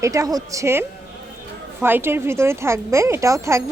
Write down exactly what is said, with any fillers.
এটা হচ্ছে হোয়াইটের ভিতরে থাকবে, এটাও থাকবে